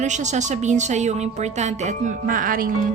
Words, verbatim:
Ano siya sasabihin sa iyo yung importante at maaring